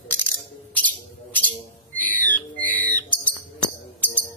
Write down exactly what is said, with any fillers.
(no speech)